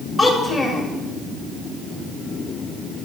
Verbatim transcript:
Enter.